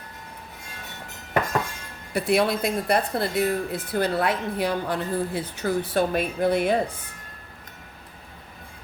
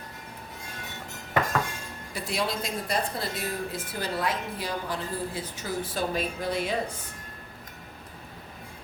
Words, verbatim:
But the only thing that that's going to do is to enlighten him on who his true soulmate really is.